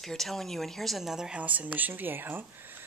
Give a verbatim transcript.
If you're telling you, and here's another house in Mission Viejo.